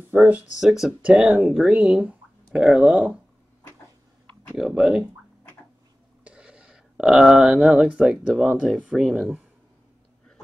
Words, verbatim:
First six of ten green parallel. Here you go, buddy. Uh, and that looks like Devontae Freeman.